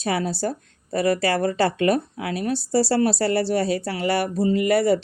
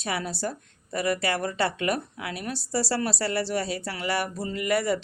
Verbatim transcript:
छान असं, तर त्यावर टाकलं आणि मस्त असा मसाला जो आहे चांगला भुनला जातो.